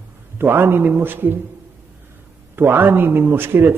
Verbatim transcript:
تعاني من مشكلة تعاني من مشكلة